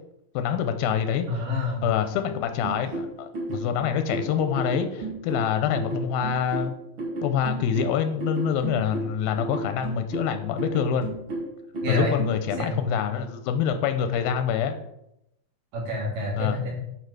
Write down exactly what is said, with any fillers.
Giọt nắng từ mặt trời gì đấy. À, Ờ, sức mạnh của mặt trời ấy, ờ, một giọt nắng này nó chảy xuống bông hoa đấy, thế là nó thành một bông hoa, bông hoa kỳ diệu ấy, nó, nó giống như là là nó có khả năng mà chữa lành mọi vết thương luôn, và nghe giúp con vậy người trẻ mãi xem. không già, nó giống như là quay ngược thời gian về ấy. Ok ok, tiếp Ờ, tiếp tiếp.